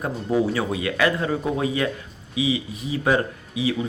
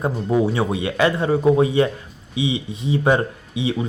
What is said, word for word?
бо у нього є Едгар, у якого є і гіпер, і ультра.